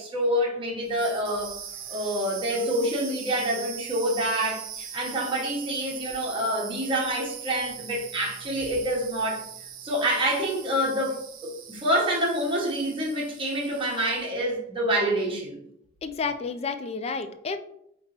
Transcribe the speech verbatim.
extrovert, maybe the uh, uh, their social media doesn't show that, and somebody says, you know, uh, these are my strengths, but actually it is not. So i, I think uh, the first and the foremost reason which came into my mind is the validation. Exactly, exactly right. If